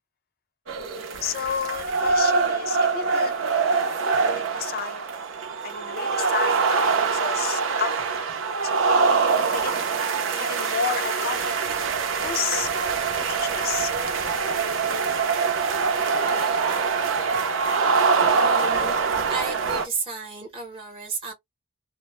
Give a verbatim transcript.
So the question is, if you could redesign, I mean, redesign Rose's outfit to make it even more popular, whose would you choose? Um, I'd redesign Aurora's outfit